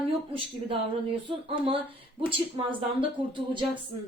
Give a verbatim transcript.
yokmuş gibi davranıyorsun ama bu çıkmazdan da kurtulacaksın.